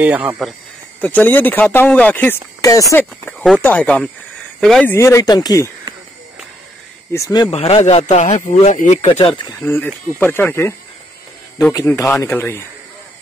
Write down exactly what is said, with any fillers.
यहाँ पर। तो चलिए दिखाता हूँ आखिर कैसे होता है काम। तो गाइज ये रही टंकी, इसमें भरा जाता है पूरा एक कचर। ऊपर चढ़ के दो कितनी धार निकल रही है।